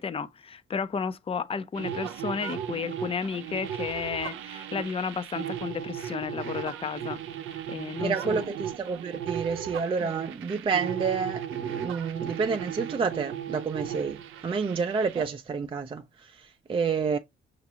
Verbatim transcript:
no, però conosco alcune persone, di cui alcune amiche, che la vivono abbastanza con depressione il lavoro da casa. E non Era quello so. che ti stavo per dire, sì, allora dipende, mm, dipende innanzitutto da te, da come sei. A me in generale piace stare in casa.